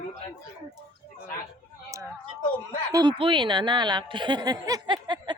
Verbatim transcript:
ปุ้มปุ้ยนะน่ารัก